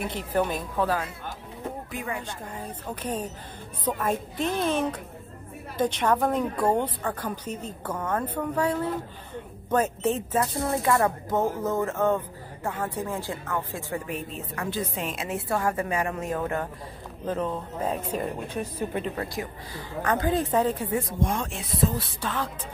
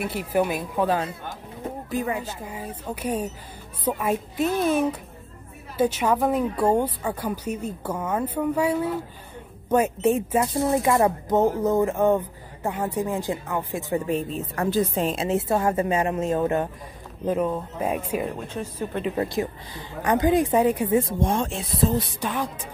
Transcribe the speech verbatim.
I can keep filming. Hold on. Oh, be right back, guys. Okay, so I think the traveling ghosts are completely gone from Violin, but they definitely got a boatload of the Haunted Mansion outfits for the babies. I'm just saying. And they still have the Madame Leota little bags here, which is super duper cute. I'm pretty excited because this wall is so stocked.